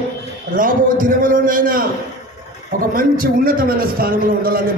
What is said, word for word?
రాబో దినములోనైనా ఒక మంచి ఉన్నతమైన స్థానంలో ఉండాలని